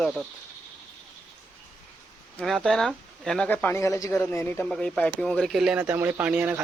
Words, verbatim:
जातात. आणि आता आहे ना यांना काही पाणी घालायची गरज नाही. एनी टाइम बघा पायपिंग वगैरे केली आहे ना, त्यामुळे पाणी यांना